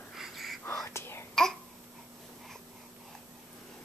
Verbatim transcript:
Oh dear.